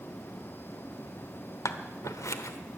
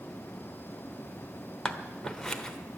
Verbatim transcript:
(no speech)